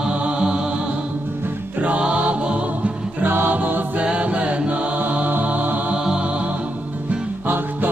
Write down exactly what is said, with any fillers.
Траво, траво зелена.